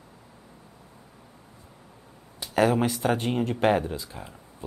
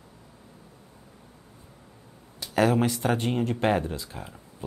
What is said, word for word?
É uma estradinha de pedras, cara.